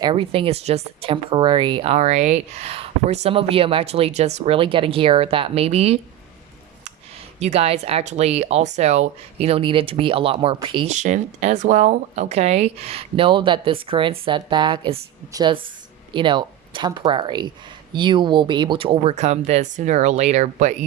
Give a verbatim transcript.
everything is just temporary, all right? For some of you, I'm actually just really getting here that maybe you guys actually also, you know, needed to be a lot more patient as well, okay? Know that this current setback is just, you know, temporary. You will be able to overcome this sooner or later, but you